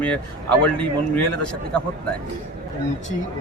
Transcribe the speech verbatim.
आवडली म्हणून मिळेल तशातली का होत नाही. तुमची